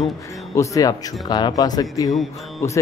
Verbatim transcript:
उससे आप छुटकारा पा सकती हो। उसे